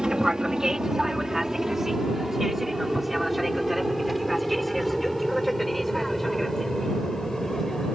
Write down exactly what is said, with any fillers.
Apart from the gate, I would have taken a seat. Gerisi non possiamo lasciare incontrare perché tanti passeggeri si devono seduti con la certa di rischio per la grazie.